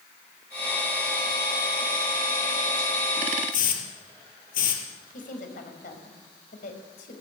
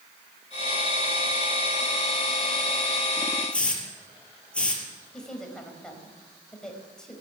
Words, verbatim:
He seems a kind of that a bit too